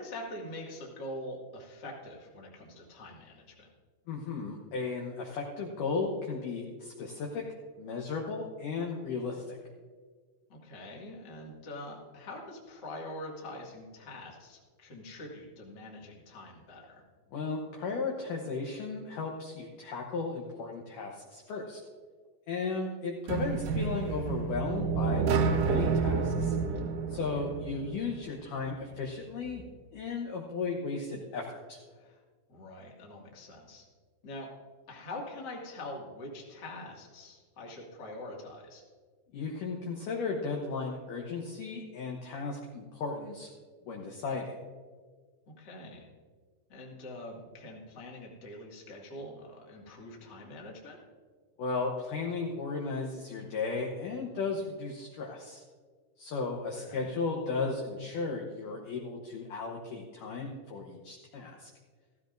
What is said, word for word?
Exactly makes a goal effective when it comes to time management? Hmm An effective goal can be specific, measurable, and realistic. Okay. And uh, how does prioritizing tasks contribute to managing time better? Well, prioritization helps you tackle important tasks first, and it prevents feeling overwhelmed by many tasks. So you use your time efficiently and avoid wasted effort. Right. That all makes sense. Now, how can I tell which tasks I should prioritize? You can consider deadline urgency and task importance when deciding. Okay. And uh, can planning a daily schedule uh, improve time management? Well, planning organizes your day and does reduce stress. So, a Okay. schedule does ensure you're able to allocate time for each task.